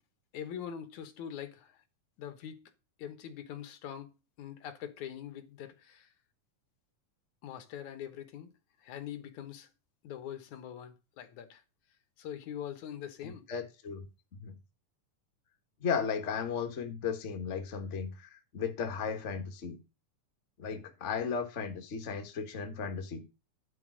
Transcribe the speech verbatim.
Everyone choose to like the weak M C becomes strong and after training with their master and everything, and he becomes the world's number one like that. So he also in the same. That's true. Mhm. Yeah, like I'm also into the same, like something with the high fantasy. Like I love fantasy, science fiction and fantasy.